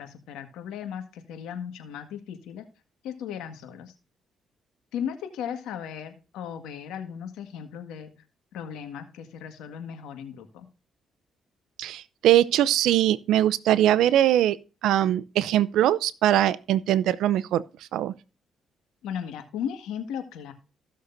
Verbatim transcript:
para superar problemas que serían mucho más difíciles si estuvieran solos. Dime si quieres saber o ver algunos ejemplos de problemas que se resuelven mejor en grupo. De hecho, sí, me gustaría ver eh, am, ejemplos para entenderlo mejor, por favor. Bueno, mira, un ejemplo claro